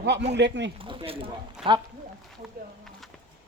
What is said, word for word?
เพราะมงเล็กนี่ครับ